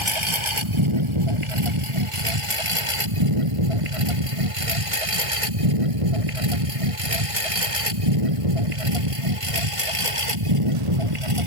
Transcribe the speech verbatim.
(no speech)